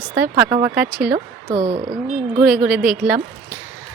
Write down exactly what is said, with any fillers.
রাস্তায় ফাঁকা ফাঁকা ছিল, তো ঘুরে ঘুরে দেখলাম।